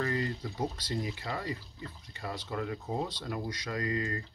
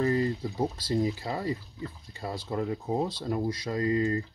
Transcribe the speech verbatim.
The books in your car, if, if the car's got it of course, and I will show you